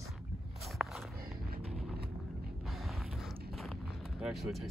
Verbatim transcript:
It actually takes